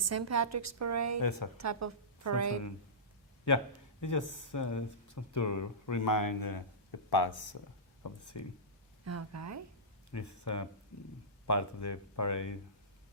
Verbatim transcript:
Saint Patrick's Parade exactly. type of parade? Something, yeah, it's just uh, something to remind uh, the past uh, of the city. Okay. It's uh, part of the parade